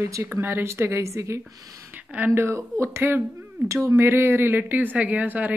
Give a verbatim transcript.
ਵਿੱਚ ਇੱਕ ਮੈਰਿਜ ਤੇ ਗਈ ਸੀਗੀ ਐਂਡ ਉੱਥੇ ਜੋ ਮੇਰੇ ਰਿਲੇਟਿਵਸ ਹੈਗੇ ਆ ਸਾਰੇ